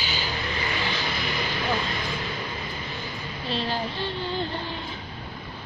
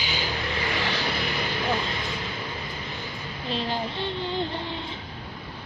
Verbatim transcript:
Oh. La, la, la, la.